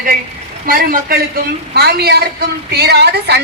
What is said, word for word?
மருமக்களுக்கும் மாமியாருக்கும் தீராத சண்டை.